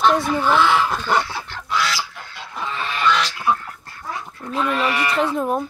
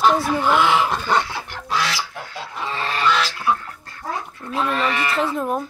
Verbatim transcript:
treize novembre. Okay. On est le lundi treize novembre.